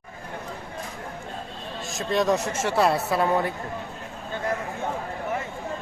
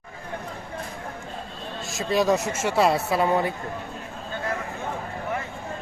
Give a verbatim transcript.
সুপ্রিয় দর্শক শ্রোতা, আসসালামু আলাইকুম।